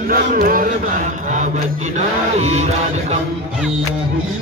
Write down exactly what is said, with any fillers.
नमो नमः आवज्जिना ईराजकम्।